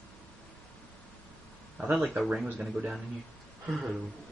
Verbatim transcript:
I thought like the ring was gonna go down in here.